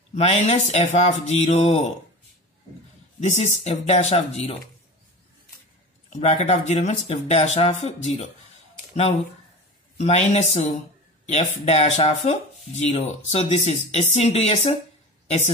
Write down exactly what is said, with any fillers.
minus f of zero. This is f dash of zero. Bracket of zero means f dash of zero. Now minus f dash of zero. So this is s into s, s